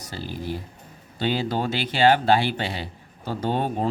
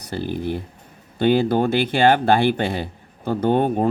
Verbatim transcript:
चल लीजिए, तो ये दो देखिए आप दाही पे है, तो दो गुण